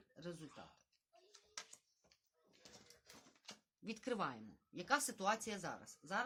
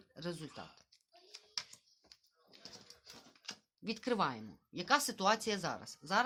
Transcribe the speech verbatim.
результат. Відкриваємо. Яка ситуація зараз? Зараз